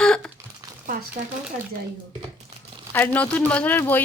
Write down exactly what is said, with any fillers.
পাঁচ টাকাও তার যাই হোক। আর নতুন বছরের বই